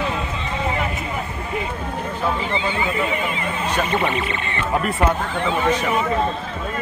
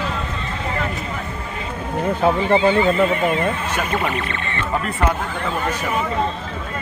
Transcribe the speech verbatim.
साबुन का पानी भरना पड़ता है। शैम्पू पानी से अभी साथ है, खत्म होता है शैम्पू।